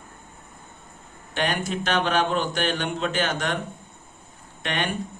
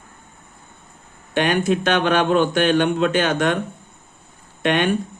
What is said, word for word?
tan theta बराबर होता है लंब बटे आधार टेन